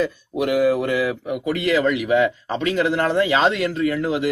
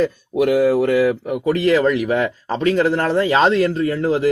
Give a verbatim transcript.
ஒரு ஒரு கொடியே வள்ளிவ அப்படிங்கிறதுனாலதான் யாது என்று எண்ணுவது